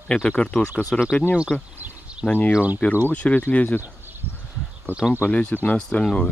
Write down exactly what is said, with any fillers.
Это картошка сорокодневка. На нее он в первую очередь лезет, потом полезет на остальное.